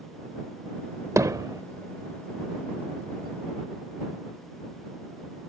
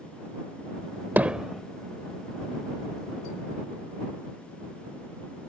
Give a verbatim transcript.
(no speech)